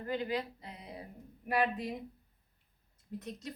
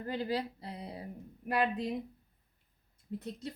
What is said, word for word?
böyle bir e, verdiğin bir teklif